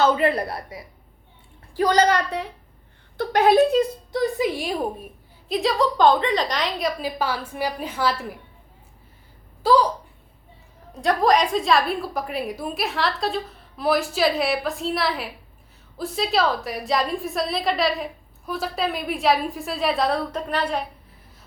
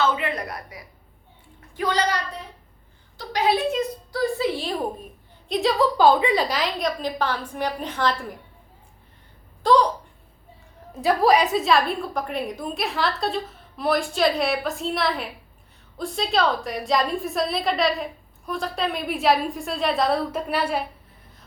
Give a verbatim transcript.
Powder लगाते हैं। क्यों लगाते हैं? तो पहली चीज़ तो इससे ये होगी कि जब वो पाउडर लगाएंगे अपने पाम्स में, अपने हाथ में, तो जब वो ऐसे जाविन को पकड़ेंगे तो उनके हाथ का जो मॉइस्चर है, पसीना है, उससे क्या होता है, जाविन फिसलने का डर है। हो सकता है मे बी जाविन फिसल जाए, ज़्यादा दूर तक ना जाए।